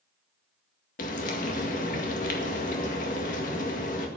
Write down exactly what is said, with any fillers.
(no speech)